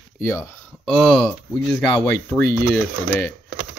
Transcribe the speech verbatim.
yeah, uh, we just gotta wait three years for that.